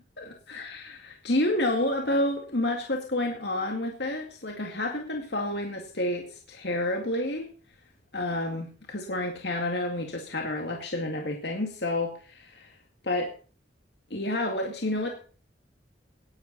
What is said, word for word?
Do you know about much what's going on with it? Like, I haven't been following the States terribly, um, because we're in Canada and we just had our election and everything. So, but yeah, what do you know what